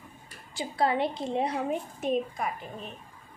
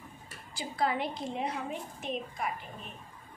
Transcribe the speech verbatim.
चिपकाने के लिए हम एक टेप काटेंगे।